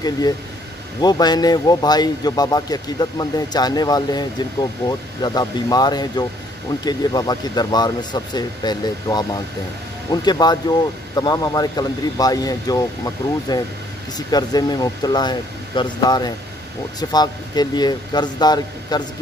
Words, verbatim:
के लिए वो बहनें, वो भाई जो बाबा के अकीदतमंद हैं, चाहने वाले हैं, जिनको बहुत ज़्यादा बीमार हैं, जो उनके लिए बाबा के दरबार में सबसे पहले दुआ मांगते हैं। उनके बाद जो तमाम हमारे कलंदरी भाई हैं जो मकरूज़ हैं, किसी कर्ज़े में मुब्तला हैं, कर्ज़दार हैं, वो शिफा के लिए कर्ज़दार कर्ज़